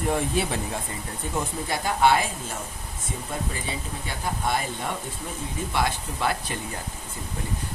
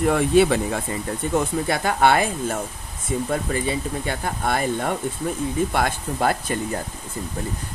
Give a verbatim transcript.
ये बनेगा सेंटेंस, ठीक है। उसमें क्या था, आई लव, सिंपल प्रेजेंट में क्या था, आई लव, इसमें ईडी पास्ट में बात चली जाती है सिंपली।